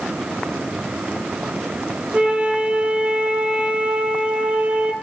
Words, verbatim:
(no speech)